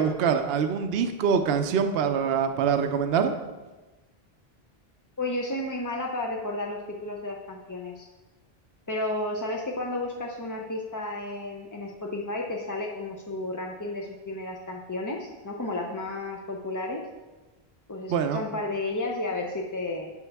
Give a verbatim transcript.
buscar algún disco o canción para, para recomendar. Pues yo soy muy mala para recordar los títulos de las canciones. Pero ¿sabes que cuando buscas un artista en, en Spotify te sale como su ranking de sus primeras canciones, ¿no? Como las más populares. Pues escucha bueno. un par de ellas y a ver si te,